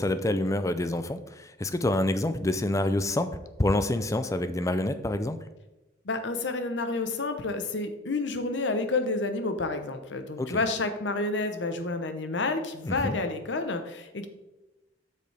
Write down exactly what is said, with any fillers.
s'adapter à l'humeur des enfants. Est-ce que tu aurais un exemple de scénario simple pour lancer une séance avec des marionnettes, par exemple? Bah, un scénario simple, c'est une journée à l'école des animaux, par exemple. Donc, tu Ok. vois, chaque marionnette va jouer un animal qui va aller à Mhm. l'école et